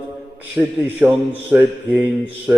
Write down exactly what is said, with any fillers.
trzy tysiące pięćset